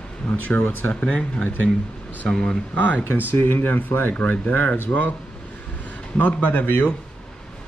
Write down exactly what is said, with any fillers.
Not sure what's happening. I think someone... Ah, I can see Indian flag right there as well. Not bad a view.